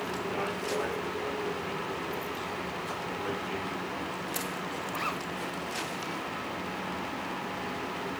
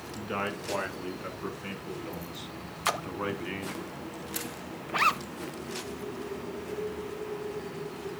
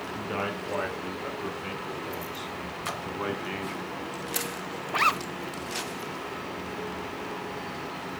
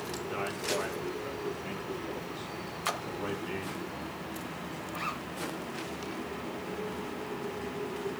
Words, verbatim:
died quietly after a painful illness. The wife Jane